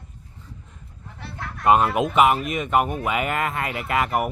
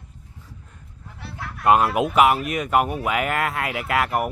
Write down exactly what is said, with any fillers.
Còn thằng Củ con với con con Huệ á, hai đại ca còn